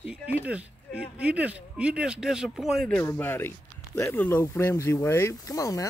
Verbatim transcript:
You, you just, you, you just, you just disappointed everybody. That little old flimsy wave. Come on now.